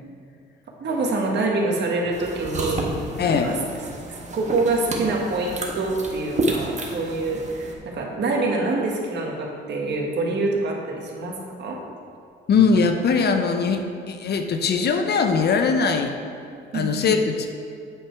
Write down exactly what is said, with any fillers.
ナボさんがダイビングされるときに、ええ、ここが好きなポイントっていうか、そういうなんかダイビングがなんで好きなのかっていうご理由とかあったりしますか？うん、やっぱりあのに、えっと、地上では見られないあの生物